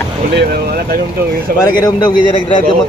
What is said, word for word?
Uli, wala ka dumdum. Wala ka dumdum, kasi nagdrag mo.